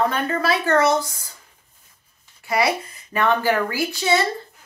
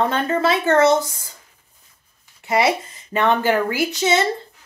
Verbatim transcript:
Down under my girls. Okay, now I'm going to reach in